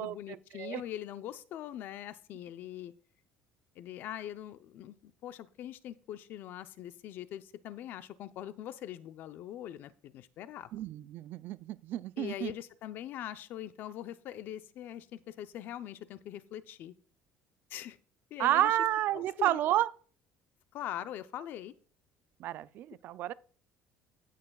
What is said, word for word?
bonitinho e ele não gostou, né, assim, ele ele: "Ah, eu não não poxa, por que a gente tem que continuar assim desse jeito?" Eu disse: "Também acho, eu concordo com você." Ele esbugalhou o olho, né, porque ele não esperava. E aí eu disse: "Eu também acho, então eu vou refle" ele disse: "É, a gente tem que pensar." Eu disse: "Realmente, eu tenho que refletir." E aí a gente Ah, ficou ele assim. falou? Claro, eu falei. Maravilha, então agora